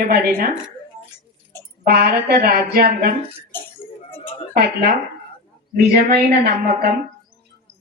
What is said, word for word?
చేయబడిన భారత రాజ్యాంగం పట్ల నిజమైన నమ్మకం